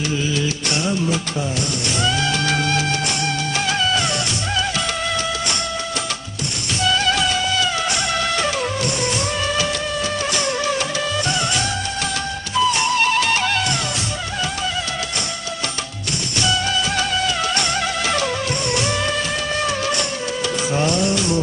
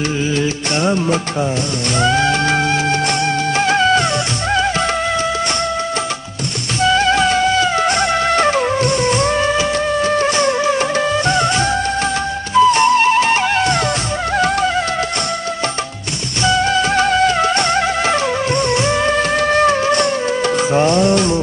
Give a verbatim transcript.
का मकान।